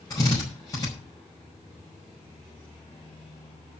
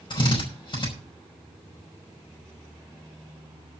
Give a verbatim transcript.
(no speech)